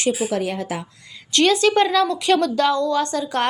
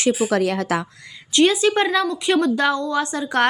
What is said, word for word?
આક્ષેપો કર્યા હતા. જીએસટી પરના મુખ્ય મુદ્દાઓ આ સરકાર